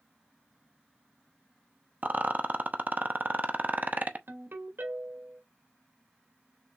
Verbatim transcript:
(no speech)